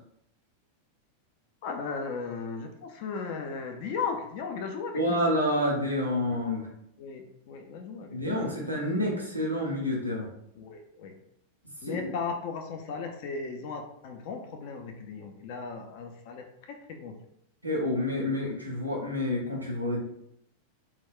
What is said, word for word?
Ah bah, heu, je pense, heu, De Jong, De Jong, il a joué avec Messi. Voilà, De Jong. Oui, oui, il a joué avec De Jong, Messi. c'est un excellent milieu de terrain. Oui, oui. Mais Si, par rapport à son salaire, c'est, ils ont un, un grand problème avec De Jong. Il a un salaire très très gonflé. eh oh, mais, mais tu vois, mais quand tu vois